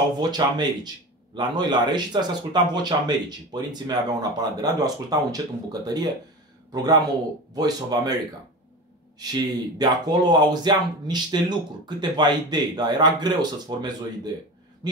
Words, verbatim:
sau Vocea Americii. La noi, la Reșița, se asculta Vocea Americii. Părinții mei aveau un aparat de radio, ascultau încet în bucătărie programul Voice of America. Și de acolo auzeam niște lucruri, câteva idei, dar era greu să-ți formezi o idee.